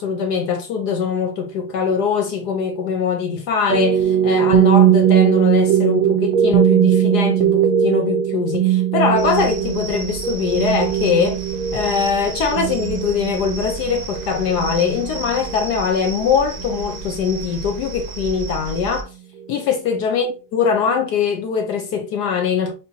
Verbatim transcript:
Assolutamente, al sud sono molto più calorosi come, come modi di fare, eh, al nord tendono ad essere un pochettino più diffidenti, un pochettino più chiusi. Però la cosa che ti potrebbe stupire è che eh, c'è una similitudine col Brasile e col carnevale. In Germania il carnevale è molto molto sentito, più che qui in Italia. I festeggiamenti durano anche due o tre settimane, in alcuni